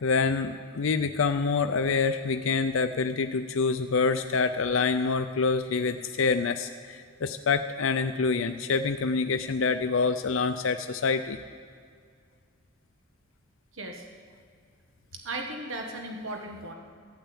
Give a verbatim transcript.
When we become more aware, we gain the ability to choose words that align more closely with fairness, respect, and inclusion, shaping communication that evolves alongside society. Yes, I think that's an important point.